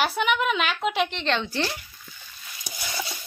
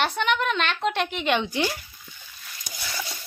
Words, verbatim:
आसना पर नाक टेकी जाऊँ